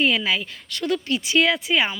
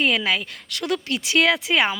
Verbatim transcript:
নাই, শুধু পিছিয়ে আছি